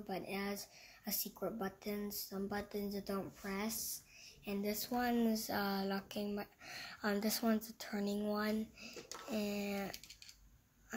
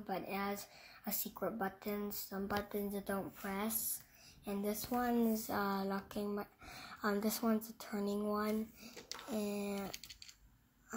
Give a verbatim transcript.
but it has a secret buttons, some buttons that don't press, and this one's uh, locking, um, this one's a turning one, and